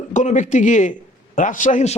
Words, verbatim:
কোনো ব্যক্তি গিয়ে রাজশাহীর